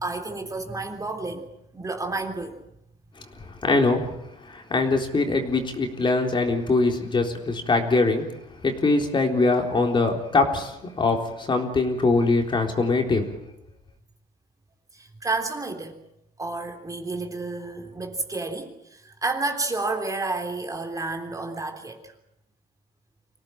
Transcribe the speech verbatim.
I think it was mind-boggling, blo- uh, mind-blowing. I know, and the speed at which it learns and improves is just staggering. It feels like we are on the cusp of something truly transformative. Transformative, or maybe a little bit scary. I'm not sure where I uh, land on that yet.